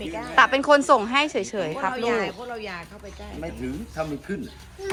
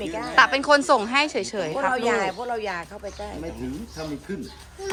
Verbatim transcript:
ตาเป็นคนส่งให้เฉยๆครับลูกพวกเราอยากเข้าไปใกล้ไม่ถึงถ้ามันขึ้น